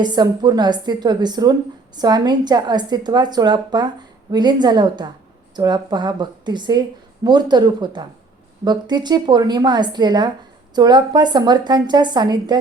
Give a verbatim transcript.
संपूर्ण अस्तित्व विसरून स्वामींच्या अस्तित्वात चोळाप्पा विलीन झाला होता. चोळाप्पा हा भक्तीचे मूर्त रूप होता. भक्तीची पौर्णिमा असलेला चोळाप्पा समर्थांच्या सानिध्यात